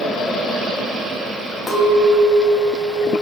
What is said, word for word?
(no speech)